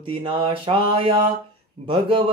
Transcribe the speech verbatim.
नाशाय भगवते